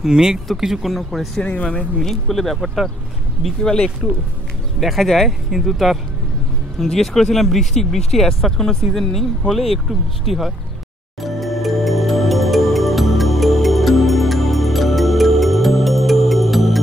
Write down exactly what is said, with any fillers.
মেঘ তো কিছু কোনো কোয়েশ্চেন নেই, মানে মেঘ বলে ব্যাপারটা বিকেলবেলা একটু দেখা যায়, কিন্তু তার জিজ্ঞেস করেছিলাম বৃষ্টি বৃষ্টি অ্যাজ সাচ কোনো সিজন নেই, হলে একটু বৃষ্টি হয়।